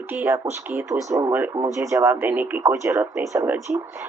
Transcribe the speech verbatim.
की या कुछ की, तो इसमें मुझे जवाब देने की कोई ज़रूरत नहीं संगत जी।